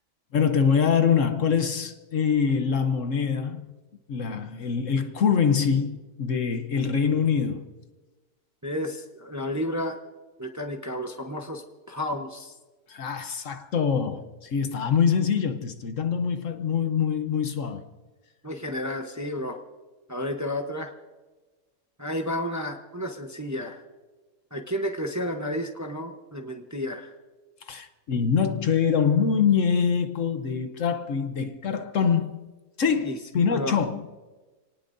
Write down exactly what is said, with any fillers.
Bueno, te voy a dar una. ¿Cuál es eh, la moneda, la, el, el currency del Reino Unido? Es la libra británica, los famosos pounds. Ah, exacto. Sí, estaba muy sencillo. Te estoy dando muy, fa- muy, muy, muy suave. Muy general, sí, bro. Ahorita va otra. Ahí va una, una sencilla. ¿A quién le crecía la nariz cuando le mentía? Y Pinocho era un muñeco de trapo y de cartón. Y Sí, sí, bro. Pinocho.